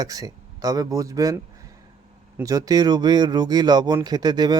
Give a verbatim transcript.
লাগছে, তবে বুঝবেন যদি রুগী রুগী লবণ খেতে দেবেন